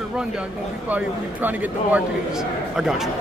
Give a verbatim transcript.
Rundown, we probably we're trying to get the marketers. I got you.